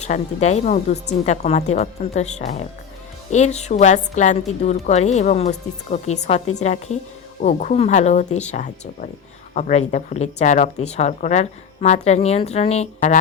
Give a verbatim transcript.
শান্তি দেয় এবং দুশ্চিন্তা কমাতে অত্যন্ত সহায়ক। এর সুবাস ক্লান্তি দূর করে এবং মস্তিষ্ককে সতেজ রাখে ও ঘুম ভালো হতে সাহায্য করে। অপরাজিতা ফুলের চা রক্তে শর্করার মাত্রা নিয়ন্ত্রণে